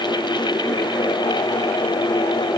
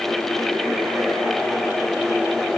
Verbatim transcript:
(no speech)